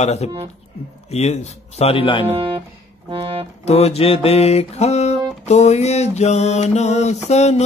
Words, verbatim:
ये सारी लाइन है। तुझे देखा तो ये जाना सनम